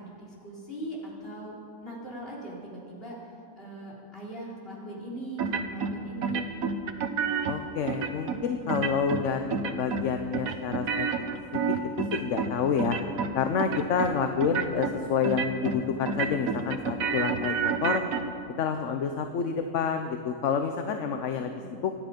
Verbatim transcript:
Diskusi atau natural aja tiba-tiba uh, ayah ngelakuin ini, ngelakuin ini. Oke, mungkin kalau dari bagiannya secara spesifik itu sih nggak tahu ya, karena kita ngelakuin eh, sesuai yang dibutuhkan saja. Misalkan saat pulang naik motor, kita langsung ambil sapu di depan gitu. Kalau misalkan emang ayah lagi sibuk,